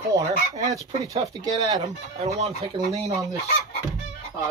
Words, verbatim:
corner, and it's pretty tough to get at them. I don't want to take a lean on this